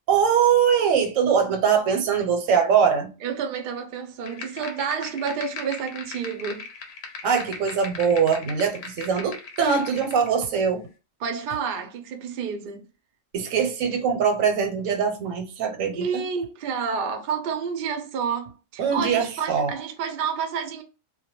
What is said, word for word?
Oi, tudo ótimo. Eu tava pensando em você agora. Eu também tava pensando, que saudade que bateu de conversar contigo. Ai, que coisa boa. Mulher, tô precisando tanto de um favor seu. Pode falar, o que que você precisa? Esqueci de comprar um presente no Dia das Mães, você acredita? Eita, falta um dia só. Ó, Um a dia gente pode, a só. gente pode dar uma passadinha.